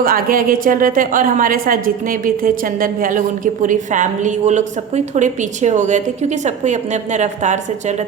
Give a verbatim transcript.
आगे आगे चल रहे थे और हमारे साथ जितने भी थे चंदन भैया लोग, उनकी पूरी फैमिली, वो लोग सब कोई थोड़े पीछे हो गए थे क्योंकि सब कोई अपने अपने रफ्तार से चल रहे थे।